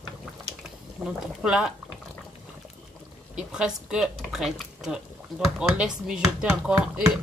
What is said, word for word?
Notre plat est presque prête. Donc on laisse mijoter encore et